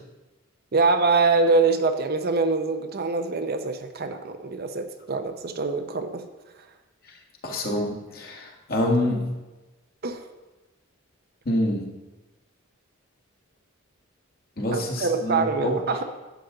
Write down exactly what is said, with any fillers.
Ja, weil äh, ich glaube, die Amis haben ja nur so getan, als wären die, also ich habe keine Ahnung, wie das jetzt gerade zustande gekommen ist. Ach so. Ähm, hm. Was Kannst du keine ist Fragen mehr ein machen?